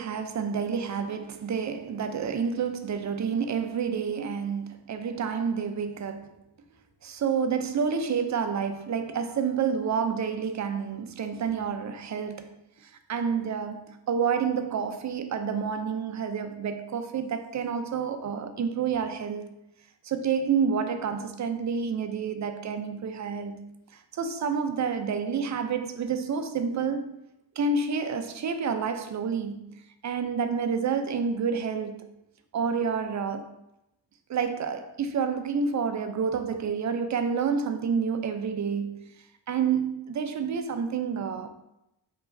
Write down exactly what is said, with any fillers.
have some daily habits they that uh, includes their routine every day and every time they wake up, so that slowly shapes our life. Like a simple walk daily can strengthen your health, and uh, avoiding the coffee at the morning has a wet coffee that can also uh, improve your health. So taking water consistently in a day that can improve your health. So some of the daily habits which is so simple can shape, uh, shape your life slowly, and that may result in good health or your uh, like uh, if you are looking for a growth of the career, you can learn something new every day, and there should be something uh,